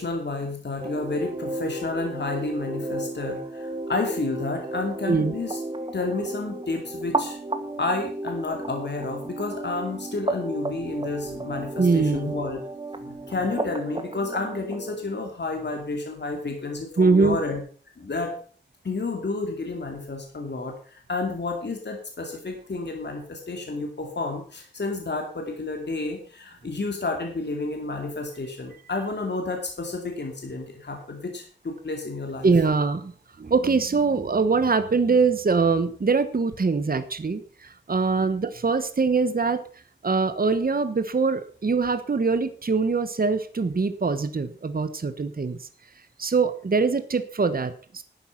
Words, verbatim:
Vibes that you are very professional and highly manifested. I feel that. And can you Mm. please tell me some tips which I am not aware of because I'm still a newbie in this manifestation Mm. world? Can you tell me because I'm getting such you know high vibration, high frequency from your Mm-hmm. end that you do really manifest a lot. And what is that specific thing in manifestation you perform since that particular day you started believing in manifestation? I want to know that specific incident it happened which took place in your life. Yeah. Okay, so uh, what happened is um, there are two things actually. Uh, the first thing is that uh, earlier, before you have to really tune yourself to be positive about certain things. So there is a tip for that.